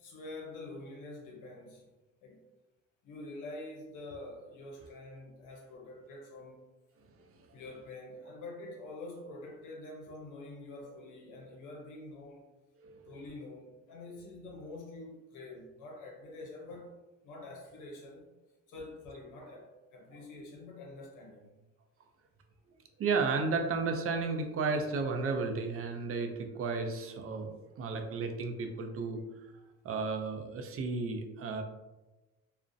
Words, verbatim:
That's where the loneliness depends. Like you realize the your strength has protected from your pain, and but it's also protected them from knowing you are fully and you are being known, truly known. And this is the most you crave, not admiration, but not aspiration. So sorry, not a- appreciation, but understanding. Yeah, and that understanding requires the vulnerability, and it requires uh, uh, like letting people to uh, see uh,